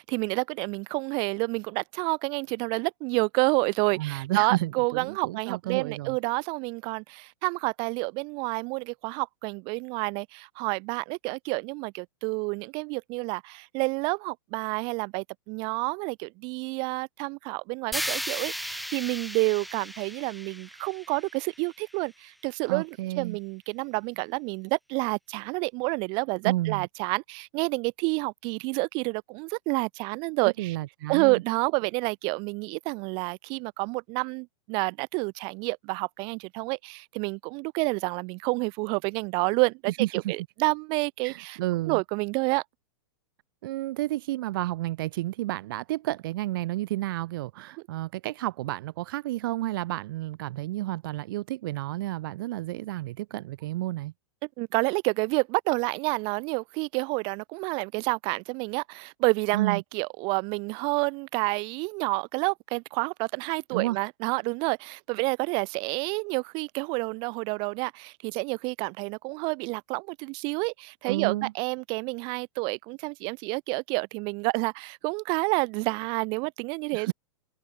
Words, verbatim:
Thì mình đã ra quyết định là mình không hề luôn, mình cũng đã cho cái ngành truyền thông đó rất nhiều cơ hội rồi. À, Đó, cố gắng cũng học cũng ngày cho học cơ đêm hội này, rồi. ừ, đó, xong rồi mình còn tham khảo tài liệu bên ngoài, mua những cái khóa học ngành bên ngoài này, hỏi bạn các kiểu, các kiểu. Nhưng mà, kiểu, từ những cái việc như là lên lớp học bài hay làm bài tập nhóm hay là, kiểu, đi, a, tham khảo bên ngoài các kiểu, các kiểu ấy, thì mình đều cảm thấy như là mình không có được cái sự yêu thích luôn. Thực sự luôn, Ô kê. khi mà mình cái năm đó mình cảm giác mình rất là chán luôn ấy, mỗi lần đến lớp là rất Ừm. là chán. Nghe đến cái thi học kỳ, thi giữa kỳ thực là cũng rất là chán luôn rồi. Rất là chán Ừ, luôn. đó, bởi vậy nên là, kiểu, mình nghĩ rằng là khi mà có một năm nà đã thử trải nghiệm và học cái ngành truyền thông ấy, thì mình cũng đúc kết ra được rằng là mình không hề phù hợp với ngành đó luôn. Đó chỉ, kiểu, cái đam mê, cái bốc Ừ. nổi của mình thôi á. Ừm, thế thì khi mà vào học ngành tài chính thì bạn đã tiếp cận cái ngành này nó như thế nào? Kiểu, ờ, cái cách học của bạn nó có khác đi không? Hay là bạn cảm thấy như hoàn toàn là yêu thích về nó nên là bạn rất là dễ dàng để tiếp cận với cái môn này? Ừm, có lẽ là, kiểu, cái việc bắt đầu lại nha, nó nhiều khi cái hồi đó nó cũng mang lại một cái rào cản cho mình á. Bởi vì rằng là, Ừm. kiểu, ờ, mình hơn cái nhỏ cái lớp cái khóa học đó tận hai Đúng tuổi rồi. mà. Đó, đúng rồi. Bởi vậy nên là có thể là sẽ nhiều khi cái hồi đầu đầu hồi đầu đầu nha, thì sẽ nhiều khi cảm thấy nó cũng hơi bị lạc lõng một chút xíu ấy. Thấy, kiểu, các Ừ. em kém mình hai tuổi cũng chăm chỉ, chăm chỉ các kiểu, các kiểu thì mình, gọi là, cũng khá là già nếu mà tính ra như thế.